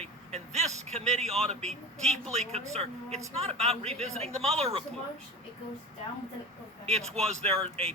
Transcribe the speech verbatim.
And this committee ought to be deeply concerned. It's not about revisiting the Mueller report. It was there a